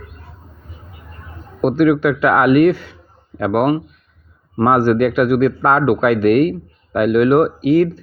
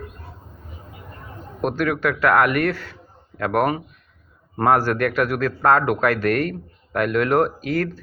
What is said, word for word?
অতিরিক্ত একটা আলিফ এবং মাঝ যদি একটা যদি তা ঢোকাই দেই তাহলে হইল ঈদ